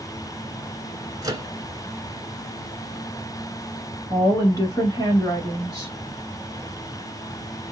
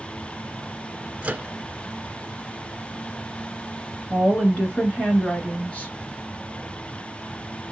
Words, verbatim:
All in different handwritings.